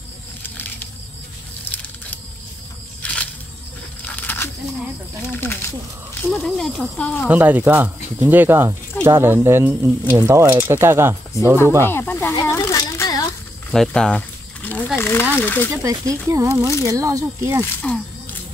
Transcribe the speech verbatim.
thằng đây thì cả chính vậy cả cha đến đến hiện tao cái cái cả đâu đúng cả lại ta cái gì nhá để tôi chấp bài tí chứ mới giờ lo số kia